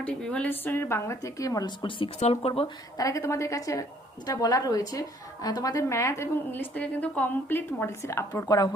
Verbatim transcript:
ইভ্যালুয়েশনের বাংলা থেকে model school six solve করব। তার আগে তোমাদের কাছে যেটা বলার রয়েছে, তোমাদের ম্যাথ এবং ইংলিশ থেকে কিন্তু কমপ্লিট মডেল সিট আপলোড করা